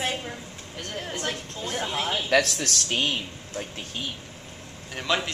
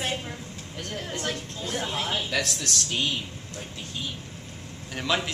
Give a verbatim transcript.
Paper. Is it? Is it? Is it hot? That's the steam, like the heat. And it might be